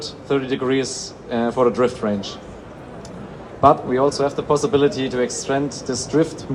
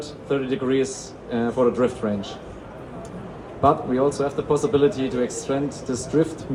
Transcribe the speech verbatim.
thirty degrees uh, for the drift range. But we also have the possibility to extend this drift